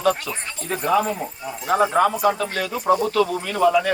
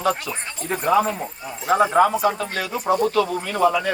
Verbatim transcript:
ఉండొచ్చు. ఇది గ్రామము, ఒకవేళ గ్రామ కంఠం లేదు ప్రభుత్వ భూమిని వాళ్ళనే